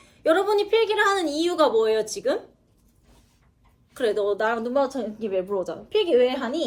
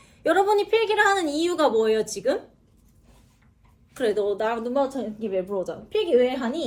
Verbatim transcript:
여러분이 필기를 하는 이유가 뭐예요 지금? 그래 너 나랑 눈 마주치는 김에 물어보자. 필기 왜 하니?